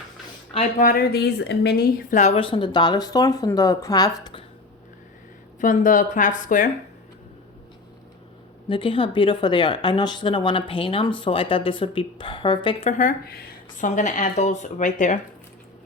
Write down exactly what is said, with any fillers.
I bought her these mini flowers from the dollar store, from the craft, from the craft square. Look at how beautiful they are. I know she's going to want to paint them, so I thought this would be perfect for her. So I'm going to add those right there.